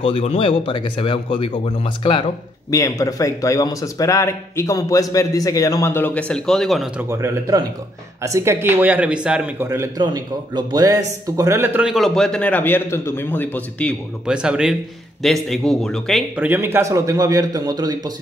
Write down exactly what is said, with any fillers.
código nuevo para que se vea un código bueno más claro. Bien, perfecto, ahí vamos a esperar y como puedes ver dice que ya nos mandó lo que es el código a nuestro correo electrónico. Así que aquí voy a revisar mi correo electrónico. Lo puedes, tu correo electrónico lo puedes tener abierto en tu mismo dispositivo, lo puedes abrir desde Google, ¿ok? Pero yo en mi caso lo tengo abierto en otro dispositivo